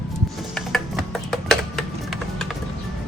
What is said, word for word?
(no speech)